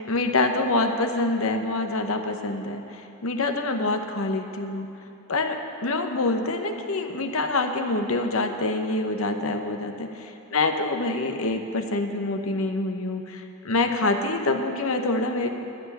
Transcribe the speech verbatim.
मीठा तो बहुत पसंद है, बहुत ज़्यादा पसंद है। मीठा तो मैं बहुत खा लेती हूँ। पर लोग बोलते हैं ना कि मीठा खा के मोटे हो जाते हैं, ये हो जाता है, वो हो जाता है। मैं तो भई एक परसेंट भी मोटी नहीं हुई हूँ। मैं खाती ही तब हूँ कि मैं थोड़ा मेरे